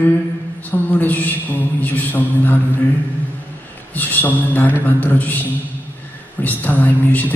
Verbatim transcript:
선물해 주시고 잊을 수 없는 하루를, 잊을 수 없는 날을 만들어 주신 우리 스타나인 뮤지들